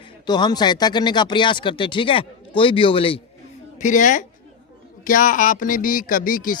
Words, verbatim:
तो हम सहायता करने का प्रयास करते, ठीक है, कोई भी हो भले। फिर है, क्या आपने भी कभी किसी